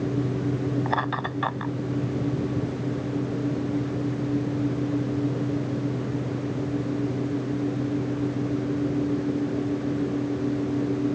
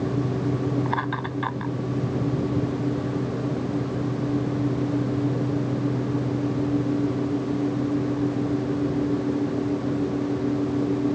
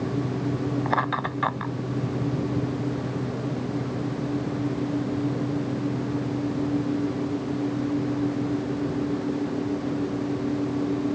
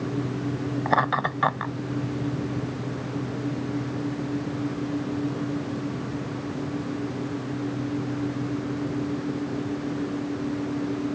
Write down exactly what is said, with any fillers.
(no speech)